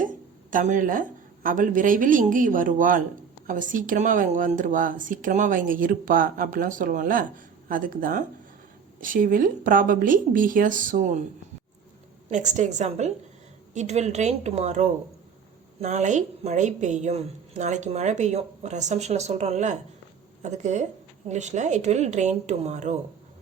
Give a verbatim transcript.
தமிழில் அவள் விரைவில் இங்கு வருவாள், அவள் சீக்கிரமாக அவள் இங்கே வந்துடுவா, சீக்கிரமாக அவள் இங்கே இருப்பா அப்படிலாம் சொல்லுவோம்ல, அதுக்கு தான் she will probably be here soon. Next example, it will rain tomorrow. நாளை மழை பெய்யும். நாளைக்கு மழை பெய்யும் ஒரு அசம்ஷனில் சொல்கிறோம்ல, அதுக்கு இங்கிலீஷில் it will rain tomorrow.